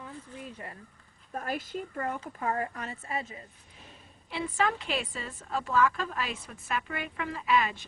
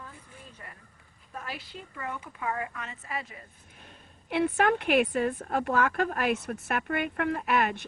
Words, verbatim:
region, the ice sheet broke apart on its edges. In some cases, a block of ice would separate from the edge